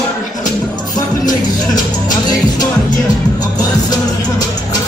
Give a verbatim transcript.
Fuck the niggas. I think it's funny, yeah. I bust on